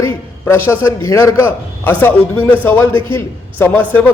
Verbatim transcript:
प्रशासन घेणार का असा उद्विग्न सवाल देखील समाजसेवक